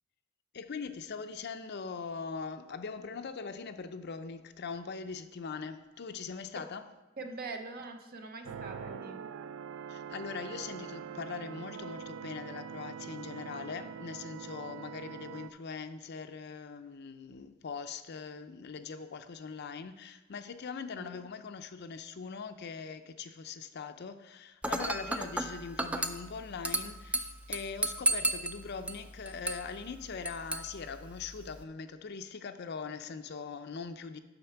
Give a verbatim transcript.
E quindi ti stavo dicendo, abbiamo prenotato alla fine per Dubrovnik tra un paio di settimane. Tu ci sei mai Che, stata? che bello, no, non ci sono mai stata lì. Allora, io ho sentito parlare molto molto bene della Croazia in generale, nel senso magari vedevo influencer, ehm, post, eh, leggevo qualcosa online, ma effettivamente non avevo mai conosciuto nessuno che, che ci fosse stato. Allora alla fine ho deciso di informarmi un po' online e ho scoperto che Dubrovnik eh, all'inizio era, sì, era conosciuta come meta turistica, però nel senso non più di